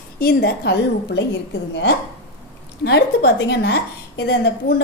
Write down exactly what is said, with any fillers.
இந்த கல் உப்பில் இருக்குதுங்க. அடுத்து பார்த்திங்கன்னா இதை அந்த பூண்டை